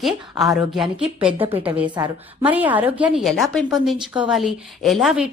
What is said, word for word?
ఆరోగ్యానికి పెద్దపీట వేశారు. మరి ఆరోగ్యాన్ని ఎలా పెంపొందించుకోవాలి, ఎలా